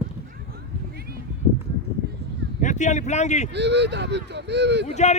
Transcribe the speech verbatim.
ერთი ანი ფლანგი. Ujari